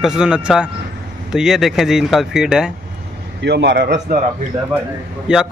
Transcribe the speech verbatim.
कसुन अच्छा। तो ये देखें जी इनका फीड है, ये हमारा रसदारा फीड है भाई। या